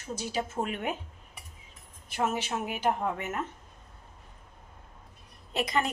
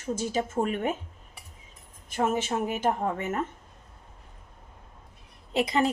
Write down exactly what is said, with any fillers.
সুজিটা ফুলবে, সঙ্গে সঙ্গে এটা হবে না। এখানে